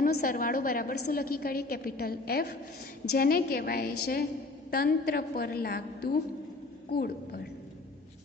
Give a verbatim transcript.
નો સરવાળો બરાબર શું લખી કાઢીએ? કેપિટલ એફ, જેને કહેવાય છે તંત્ર પર લાગતું કુળ બળ.